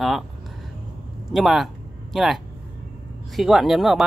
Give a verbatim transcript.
Đó. Nhưng mà như này, khi các bạn nhấn vào ba